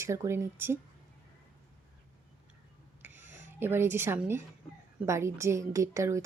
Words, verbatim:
পরিষ্কার করে নিচ্ছি। এবার এই যে সামনে বাড়ির যে গেটটা রয়েছে